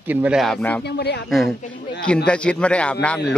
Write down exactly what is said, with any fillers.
กินไม่ได้อาบน้ำกินแต่ชิดไม่ได้อาบน้ำ